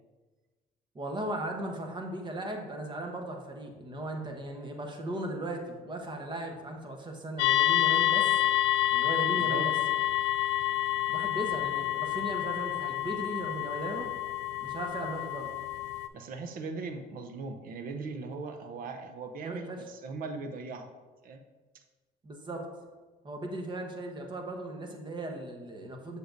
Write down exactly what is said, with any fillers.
والله هو على قد ما انا فرحان بيه كلاعب، انا زعلان برضه على الفريق ان هو انت يعني برشلونه دلوقتي واقف على لاعب عنده سبعتاشر سنه ولامين يامال بس، اللي هو لامين يامال بس. واحد بيزعل ان رافينيا مش عارف يعمل حاجه، بدري رغم جماله مش عارف يلعب لوحده برضه. بس بحس بدري مظلوم، يعني بدري اللي هو هو ع- هو جامد بيعمل فشخ. بس هما اللي بيضيعوا، فاهم؟ بالظبط. هو بدري فعلا شايف يعتبر برضه من الناس اللي هي اللي المفروض